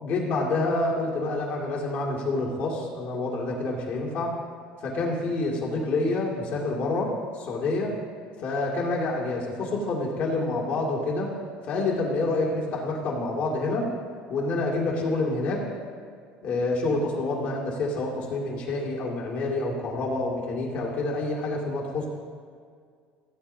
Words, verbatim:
جيت بعدها قلت بقى لا، انا لازم اعمل شغل الخاص، انا الوضع ده كده مش هينفع. فكان في صديق ليا مسافر بره السعوديه، فكان راجع اجازه، فصدفه بنتكلم مع بعض وكده، فقال لي طب ايه رايك نفتح مكتب مع بعض هنا، وان انا اجيب لك شغل من هناك، آه، شغل تصميمات بقى هندسيه، سواء تصميم انشائي او معماري او كهرباء او ميكانيكا او كده، اي حاجه فيما تخص